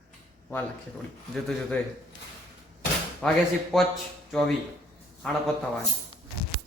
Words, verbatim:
વાર લાગશે થોડી જોતો જોતો. વાગ્યા છે પાંચ ચોવીસ સાડા પાંચ થવા.